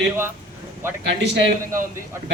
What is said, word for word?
వాటి కండిషన్ ఏ విధంగా ఉంది, వాటి